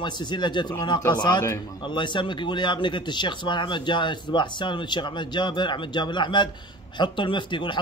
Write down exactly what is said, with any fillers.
مؤسسين لجنة المناقصات. الله يسلمك. يقول يا ابني قلت الشيخ صباح احمد جا... صباح السالم الشيخ احمد جابر احمد جابر الاحمد حط المفتي. يقول